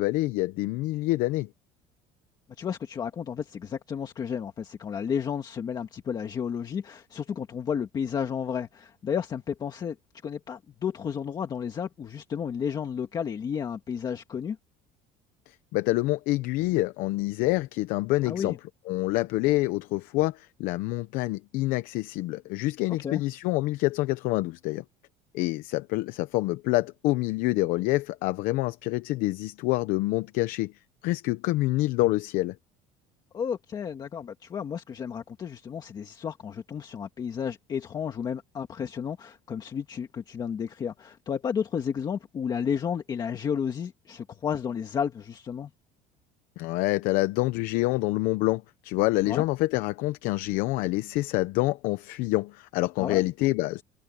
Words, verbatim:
Aller il y a des milliers d'années. Bah, tu vois, ce que tu racontes, en fait, c'est exactement ce que j'aime, en fait. C'est quand la légende se mêle un petit peu à la géologie, surtout quand on voit le paysage en vrai. D'ailleurs, ça me fait penser, tu connais pas d'autres endroits dans les Alpes où justement une légende locale est liée à un paysage connu? Bah, tu le mont Aiguille en Isère qui est un bon Ah oui, exemple. On l'appelait autrefois la montagne inaccessible, jusqu'à une ok. expédition en mille quatre cent quatre-vingt-douze d'ailleurs. Et sa, pl- sa forme plate au milieu des reliefs a vraiment inspiré tu sais, des histoires de mondes cachés, presque comme une île dans le ciel. Ok, d'accord. Bah, tu vois, moi, ce que j'aime raconter, justement, c'est des histoires quand je tombe sur un paysage étrange ou même impressionnant, comme celui que tu, que tu viens de décrire. T'aurais pas d'autres exemples où la légende et la géologie se croisent dans les Alpes, justement? Ouais, t'as la dent du géant dans le Mont Blanc. Tu vois, la Ouais. légende, en fait, elle raconte qu'un géant a laissé sa dent en fuyant, alors qu'en Ah ouais? réalité, bah,